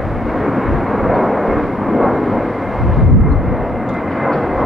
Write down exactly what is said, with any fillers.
(no speech)